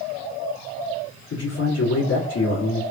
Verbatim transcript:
Did you find your way back to your own